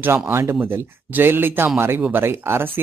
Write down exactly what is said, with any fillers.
மூன்றாம் ஆண்டு முதல் ஜெயலலிதா மறைவு வரை அரசியல்